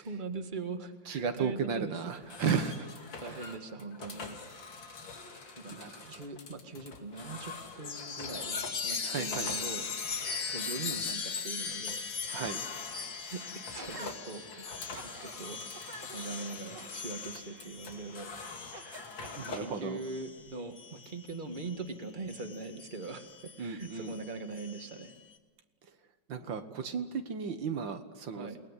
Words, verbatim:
そうなんですよ。気が遠くなるな。大変でした本当に。まあ、きゅうじゅっぷん、ななじゅっぷんぐらい話してるのをよにん参加しているので、はい、それをこう結構眺めながら仕分けしてっていうのをいろいろなるほど研究の、まあ、研究のメイントピックの大変さじゃないんですけど、うん、そこもなかなか大変でしたね。なんか個人的に今その、はい、